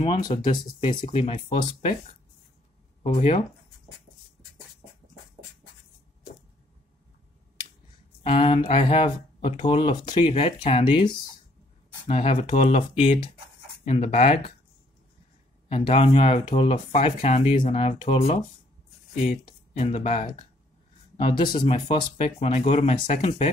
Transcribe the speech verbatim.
one. So this is basically my first pick over here. And I have a total of three red candies, and I have a total of eight in the bag. And down here I have a total of five candies, and I have a total of eight in the bag. Now this is my first pick. When I go to my second pick,